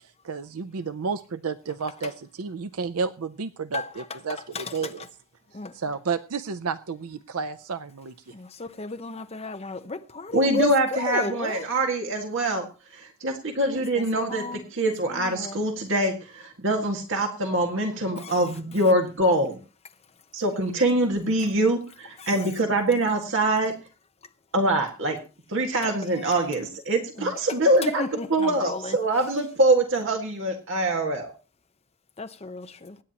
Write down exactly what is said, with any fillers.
Because you be the most productive off that sativa. You can't help but be productive because that's what it is. Mm. So, but this is not the weed class. Sorry, Malikia. It's okay. We're going to have to have one. Rick Party. We do have good. to have one. And Artie as well. Just because you didn't know that the kids were out of school today doesn't stop the momentum of your goal. So continue to be you. And because I've been outside a lot, like three times in August, it's a possibility I can pull up. So I look forward to hugging you in I R L. That's for real true.